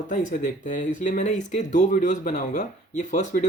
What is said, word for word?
होता है इसे देखते हैं। इसलिए मैंने इसके दो वीडियोस बनाऊंगा। ये फर्स्ट वीडियो